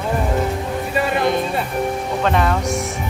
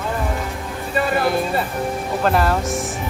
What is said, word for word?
Open house.